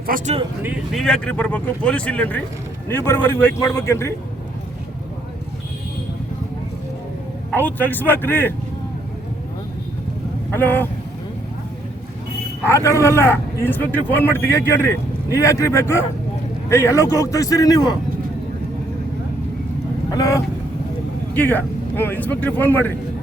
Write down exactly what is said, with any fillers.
First ನೀವು ಯಾಕ್ರಿ ಬರಬೇಕು? ಪೊಲೀಸ್ ಇಲ್ಲೇನ್ರಿ? ನೀವು ಬರೋವರೆಗೆ ವೆಯ್ಟ್ ಮಾಡ್ಬೇಕೇನ್ರಿ? ಅವು ತೆಗಿಸ್ಬೇಕ್ರಿ. ಹಲೋ, ಮಾತಾಡೋದಲ್ಲ, ಇನ್ಸ್ಪೆಕ್ಟ್ರಿಗೆ ಫೋನ್ ಮಾಡಿ ತೆಗಿಯಕ್ಕೆ ಕೇಳ್ರಿ. ನೀವು ಯಾಕ್ರಿ ಬೇಕು? ಏ ಎಲ್ಲಕ್ಕೂ ಹೋಗಿ ತೆಗಿಸ್ತೀರಿ ನೀವು. ಹಲೋ, ಈಗ ಹ್ಞೂ ಇನ್ಸ್ಪೆಕ್ಟ್ರಿಗೆ ಫೋನ್ ಮಾಡಿರಿ.